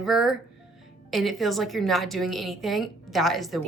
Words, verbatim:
and it feels like you're not doing anything, that is the